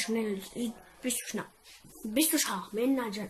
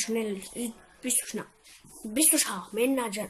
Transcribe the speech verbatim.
schnell, bist du schnell, bist du scharf, Männer.